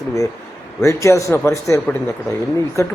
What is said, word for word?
Wait చేయాల్సిన పరిస్థితి ఏర్పడింది. అక్కడ ఎన్ని ఇక్కట్లు